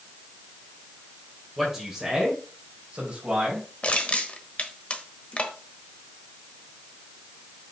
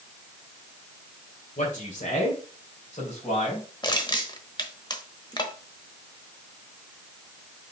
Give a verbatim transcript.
What do you say? Said the squire.